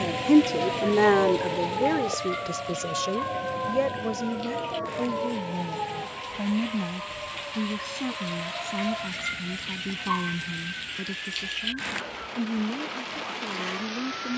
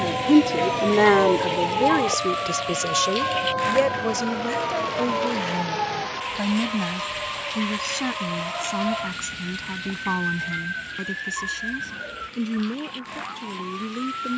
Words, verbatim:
had hinted, a man of a very sweet disposition, yet was he rather overwhelming. By midnight we were certain that some accident had befallen him by the physicians, and he more effectually relieved the